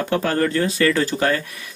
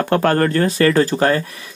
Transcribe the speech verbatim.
आपका पासवर्ड जो है सेट हो चुका है।